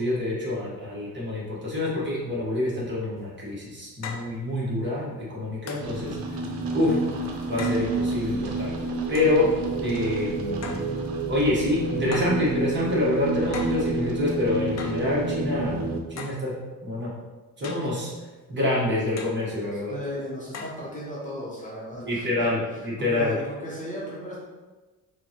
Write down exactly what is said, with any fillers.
de hecho, al, al tema de importaciones, porque, bueno, Bolivia está entrando en una crisis muy, muy dura económica, entonces, uff, va a ser imposible importar. Pero, eh, oye, sí, interesante, interesante, la verdad tenemos muchas similitudes, pero en general China, China está, bueno, son unos grandes del comercio, la verdad. Eh, nos están partiendo a todos, la verdad. Literal, literal. Lo que sería primero